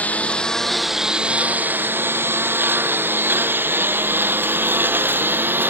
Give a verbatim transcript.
(no speech)